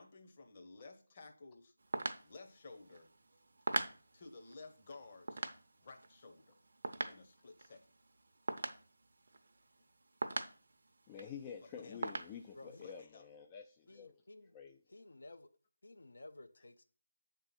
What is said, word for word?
jumping from the left tackle's left shoulder to the left guard's right shoulder in a split second. Man, he had Trent man, Williams reaching bro, for air, man. That shit that was he, crazy. He never, he never takes